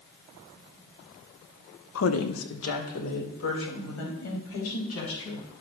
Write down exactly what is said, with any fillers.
Puddings ejaculated, Bertram with an impatient gesture